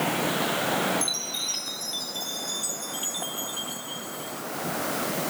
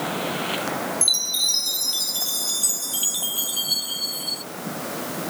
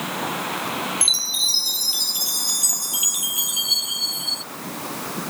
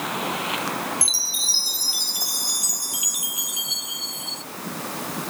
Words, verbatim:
(no speech)